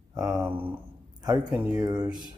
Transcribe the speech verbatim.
um, how you can use